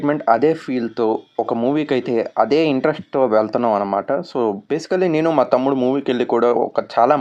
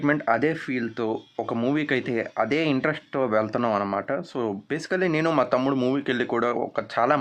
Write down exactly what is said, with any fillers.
అదే ఫీల్తో ఒక మూవీకి అయితే అదే ఇంట్రెస్ట్తో వెళ్తున్నాం అనమాట. సో బేసికలీ నేను మా తమ్ముడు మూవీకి వెళ్ళి కూడా ఒక చాలా